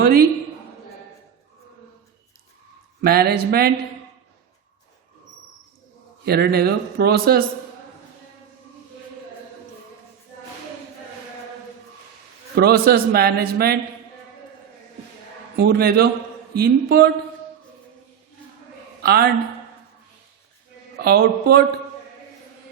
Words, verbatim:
management, ಎರಡನೇದು process, process management, ಮೂರನೇದು input and output